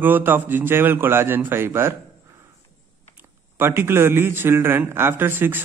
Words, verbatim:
growth of gingival collagen fiber, particularly children after six